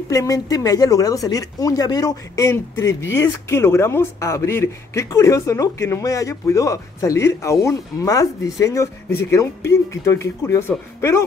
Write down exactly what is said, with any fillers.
simplemente me haya logrado salir un llavero entre diez que logramos abrir. Qué curioso, ¿no? Que no me haya podido salir aún más diseños, ni siquiera un Pinky Toy, qué curioso. Pero